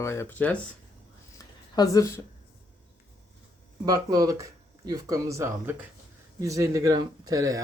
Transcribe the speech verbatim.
yapacağız. Hazır baklavalık yufkamızı aldık. yüz elli gram tereyağı.